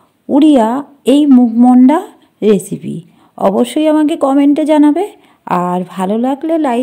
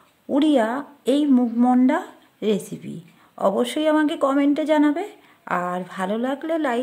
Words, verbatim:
উড়িয়া এই মুগমন্ডা রেসিপি। অবশ্যই আমাকে কমেন্টে জানাবে, আর ভালো লাগলে লাইক